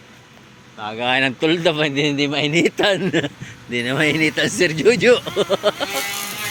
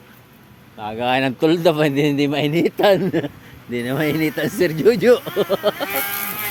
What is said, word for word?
Kagaya ng tulda pa, hindi, hindi mainitan. Hindi na mainitan, Sir Jojo.